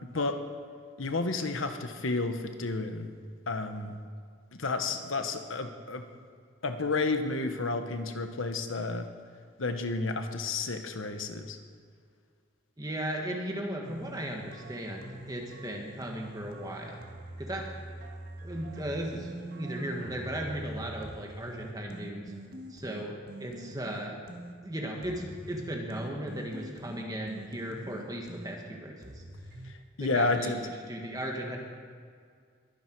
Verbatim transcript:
but you obviously have to feel for doing. Um, that's that's a, a, a brave move for Alpine to replace their their junior after six races. Yeah, and you know what? From what I understand, it's been coming for a while. Because I, uh, this is either here or there, but I read a lot of like Argentine news, so it's uh, you know, it's it's been known that he was coming in here for at least the past two races. The yeah, I did. To do the Argentine.